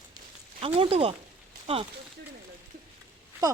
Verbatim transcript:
അങ്ങോട്ട് പോ. ആ പോ.